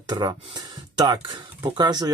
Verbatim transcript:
Так, покажу.